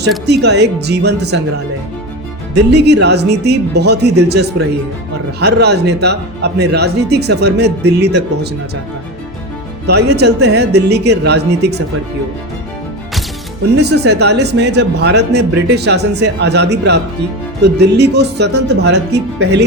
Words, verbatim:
शक्ति का एक जीवंत संग्रहालय। दिल्ली की राजनीति बहुत ही दिलचस्प रही है और हर राजनेता अपने राजनीतिक सफर में दिल्ली तक पहुंचना चाहता है। तो आइए चलते हैं दिल्ली के राजनीतिक सफर की ओर। उन्नीस सौ सैंतालीस में जब भारत ने ब्रिटिश शासन से आज़ादी प्राप्त की तो दिल्ली को स्वतंत्र भारत की पहली